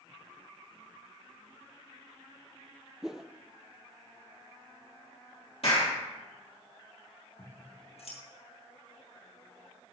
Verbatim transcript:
(no speech)